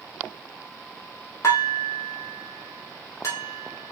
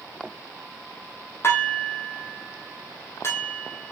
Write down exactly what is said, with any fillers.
(no speech)